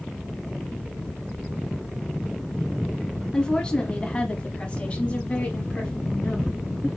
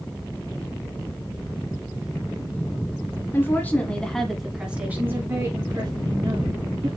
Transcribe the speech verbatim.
Unfortunately, the habits of crustaceans are very imperfectly known.